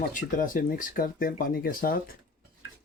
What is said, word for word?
अच्छी तरह से मिक्स करते हैं पानी के साथ।